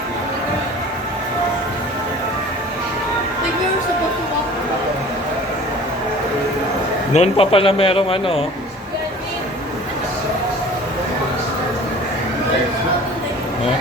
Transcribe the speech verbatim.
Like we were supposed to walk. Noon pa pala merong ano.